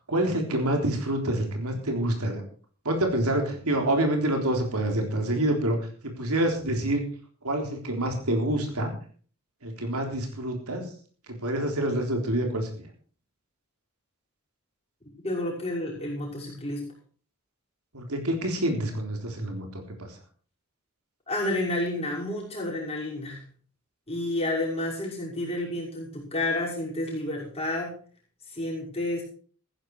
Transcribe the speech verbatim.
¿Cuál es el que más disfrutas, el que más te gusta? Ponte a pensar, digo, obviamente no todo se puede hacer tan seguido, pero si pusieras decir cuál es el que más te gusta, el que más disfrutas, que podrías hacer el resto de tu vida, ¿cuál sería? Yo creo que el, el motociclismo. Porque, ¿qué, qué sientes cuando estás en la moto? ¿Qué pasa? Adrenalina, mucha adrenalina. Y además el sentir el viento en tu cara, sientes libertad, sientes